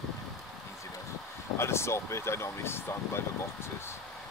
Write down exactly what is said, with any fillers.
easy enough. I just saw bait, I normally stand by the boxes.